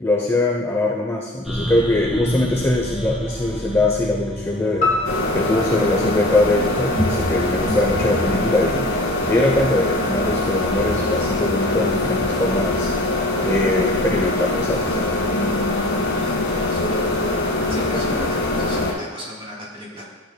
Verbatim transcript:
lo hacían a dar nomás, ¿no? Entonces creo que justamente ese desenlace y la evolución de, que tuvo su relación de padre hizo que me gustara mucho la película y, y era parte de los finales de los amores bastante bonito en diferentes formas eh, experimentales, ¿sabes?